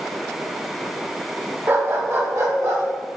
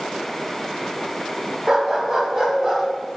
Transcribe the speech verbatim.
(no speech)